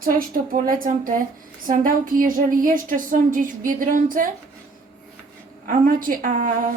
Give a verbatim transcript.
coś, to polecam te sandałki, jeżeli jeszcze są gdzieś w Biedronce, a macie, a